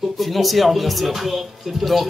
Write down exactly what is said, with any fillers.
financière, bien sûr. Donc,